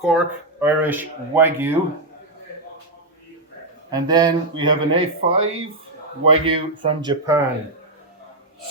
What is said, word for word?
Cork Irish Wagyu. And then we have an A five Wagyu from Japan.